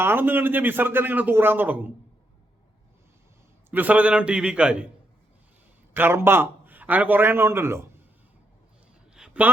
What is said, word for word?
ആണെന്ന് കഴിഞ്ഞാൽ വിസർജനം ഇങ്ങനെ തൂറാൻ തുടങ്ങും. വിസർജനം ടി വിക്കാർ, കർമ്മ, അങ്ങനെ കുറേ എണ്ണം ഉണ്ടല്ലോ.